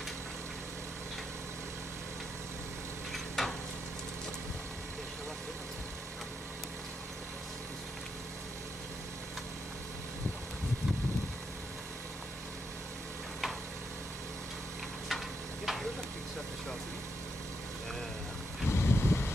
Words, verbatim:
Fixar deixar assim. É.